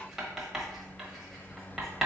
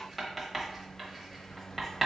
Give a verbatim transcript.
(no speech)